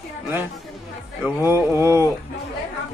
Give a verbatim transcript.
né? Eu vou, vou